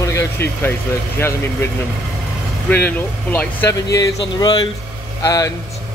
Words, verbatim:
I want to go tube crazy though, because he hasn't been ridden them, ridden for like seven years on the road, and